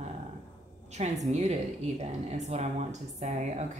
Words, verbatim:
uh, transmuted even is what I want to say. Okay.